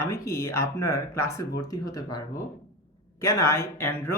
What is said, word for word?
আমি কি আপনার ক্লাসে ভর্তি হতে পারবো? Can I enroll